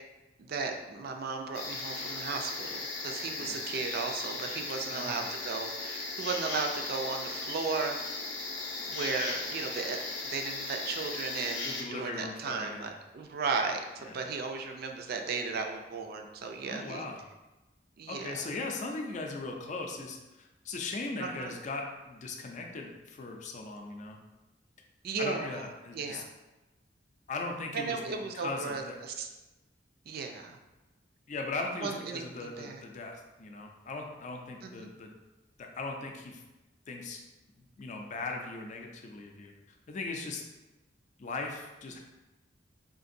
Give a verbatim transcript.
that my mom brought me home from the hospital because he was a kid also, but he wasn't allowed to go. He wasn't allowed to go on the floor where, you know, they, they didn't let children in during that time. Like, right. So, but he always remembers that day that I was born. So yeah, Oh he, wow. Okay, yeah. so yeah, it sounds like you guys are real close. It's it's a shame that you Uh-huh. guys got disconnected for so long. You know, I don't. Yeah, Yeah, yeah. it's, I don't think it And it, was it was because over of the. us. Yeah. Yeah, but I don't think it's Wasn't because of anything the bad. the death. You know, I don't. I don't think the hmm the. the I don't think he thinks you know bad of you or negatively of you. I think it's just life just